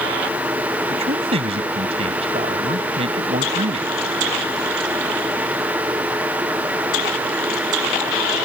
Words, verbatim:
Trim things that contain tire, make it more smooth.